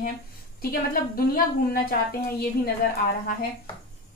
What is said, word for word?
हैं, ठीक है, मतलब दुनिया घूमना चाहते हैं, ये भी नजर आ रहा है।